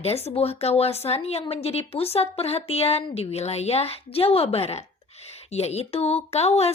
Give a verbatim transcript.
Ada sebuah kawasan yang menjadi pusat perhatian di wilayah Jawa Barat, yaitu kawasan